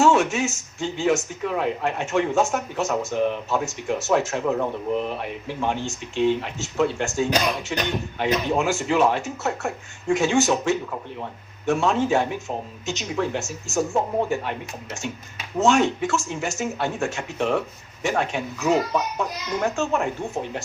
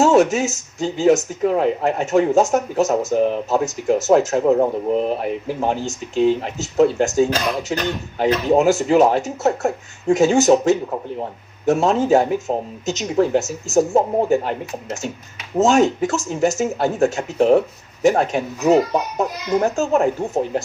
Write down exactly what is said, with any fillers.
nowadays, be, be a speaker, right? I, I tell you, last time, because I was a public speaker, so I travel around the world, I make money speaking, I teach people investing. But actually, I'll be honest with you, lah, I think quite, quite, you can use your brain to calculate one. The money that I make from teaching people investing is a lot more than I make from investing. Why? Because investing, I need the capital, then I can grow. But, but no matter what I do for investing,